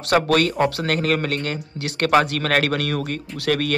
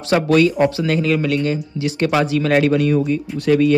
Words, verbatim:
सब वही ऑप्शन देखने को मिलेंगे। जिसके पास जीमेल आईडी बनी होगी उसे भी